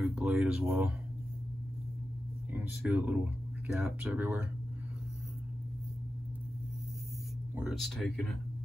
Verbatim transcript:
blade as well. You can see the little gaps everywhere where it's taken it.